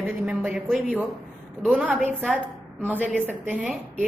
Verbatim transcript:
Family member या कोई भी हो, तो दोनों आप एक साथ मजे ले सकते हैं।